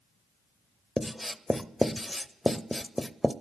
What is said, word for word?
(no speech)